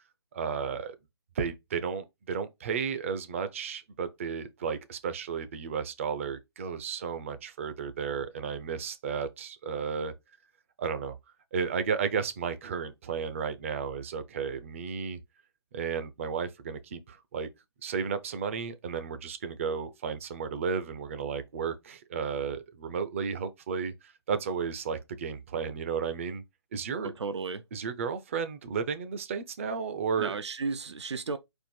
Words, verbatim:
Uh, they they don't they don't pay as much, but they like, especially the U S dollar goes so much further there, and I miss that, uh, I don't know. Eh, I gue I guess my current plan right now is, okay, me and my wife are gonna keep, like, saving up some money, and then we're just gonna go find somewhere to live, and we're gonna, like, work, uh, remotely, hopefully. That's always, like, the game plan, you know what I mean? Is Oh, your totally. is your girlfriend living in the States now, or No, she's she's still